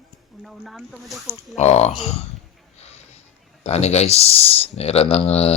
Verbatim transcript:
Una-unahan to mo dito. Oh. Tani guys, meron ng uh,